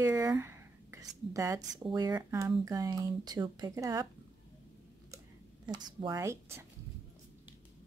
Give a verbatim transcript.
here because that's where I'm going to pick it up. That's white.